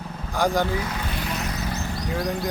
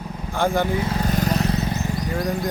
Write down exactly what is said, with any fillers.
आज आम्ही निवेदन